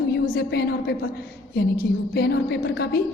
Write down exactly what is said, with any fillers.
use ए pen और paper, यानी कि पेन और पेपर का भी